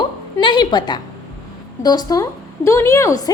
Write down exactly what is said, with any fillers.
नहीं पता। दोस्तों, दुनिया उसे